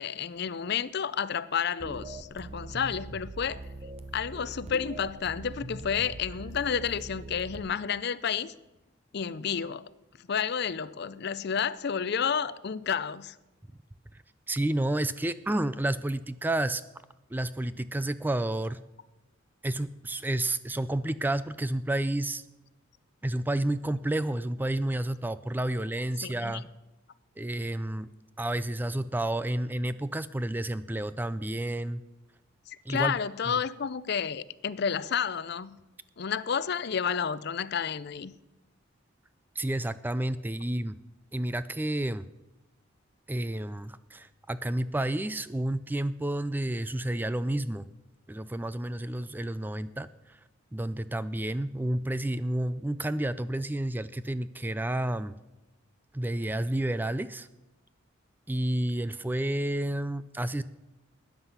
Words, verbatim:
en el momento atrapar a los responsables, pero fue algo súper impactante porque fue en un canal de televisión que es el más grande del país y en vivo. Fue algo de locos. La ciudad se volvió un caos. Sí, no, es que las políticas, las políticas de Ecuador es, un- es- son complicadas porque es un país, es un país muy complejo, es un país muy azotado por la violencia, Sí. em, a veces azotado en, en épocas por el desempleo también. Igual, Claro, todo es como que entrelazado, ¿no? Una cosa lleva a la otra, una cadena ahí. sí, exactamente. Y, y mira que em, acá en mi país hubo un tiempo donde sucedía lo mismo. Eso fue más o menos en los, en los noventa, donde también hubo un, presi- hubo un candidato presidencial que, teni- que era mm, de ideas liberales y él fue mm,